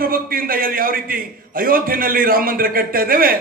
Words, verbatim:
ಭಕ್ತಿಯಿಂದ ಎಲ್ಲಿ ಯಾವ ರೀತಿ ಅಯೋಧ್ಯೆಯಲ್ಲಿ ರಾಮ ಮಂದಿರ ಕಟ್ತಾ ಇದ್ದೇವೆ